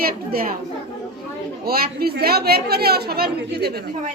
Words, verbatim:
একটু দাও ও এক পিস দাও বের করে ও সবার মুখে দেবে না।